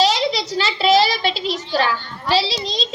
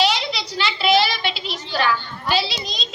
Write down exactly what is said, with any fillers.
ట్రేలు తెచ్చిన ట్రేలో పెట్టి తీసుకురా వెళ్ళి నీట్